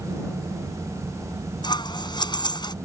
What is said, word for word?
(no speech)